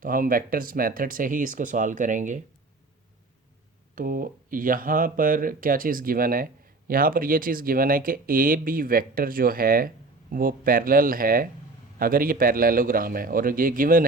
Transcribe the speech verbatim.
तो हम vectors method से ही इसको सॉल्व करेंगे। तो यहाँ पर क्या चीज़ गिवन है, यहाँ पर ये चीज़ गिवन है कि ए बी वेक्टर जो है वो पैरेलल है, अगर ये पैरेललोग्राम है, और ये गिवन